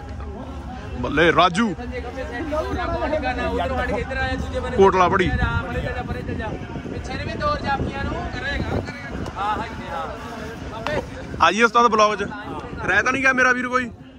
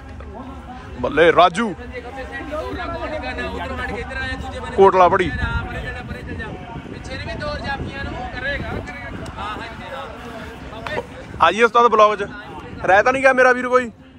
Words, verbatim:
बल्ले राजू कोटला बड़ी आइए उस्ताद ब्लॉग च रह तो नहीं गया मेरा वीर कोई